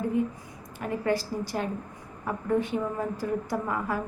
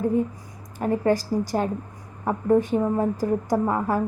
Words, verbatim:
అని ప్రశ్నించాడు. అప్పుడు హిమవంతుడు తమ అహంకారం